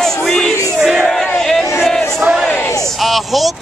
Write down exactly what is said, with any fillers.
sweet spirit in this place. I hope